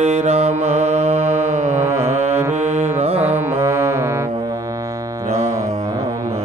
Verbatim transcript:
Ram